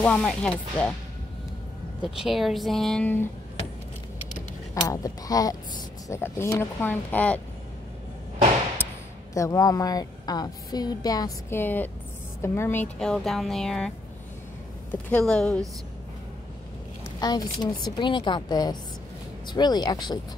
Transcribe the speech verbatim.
Walmart has the the chairs in, uh, the pets. So they got the unicorn pet, the Walmart uh, food baskets, the mermaid tail down there, the pillows. I've seen Sabrina got this. It's really actually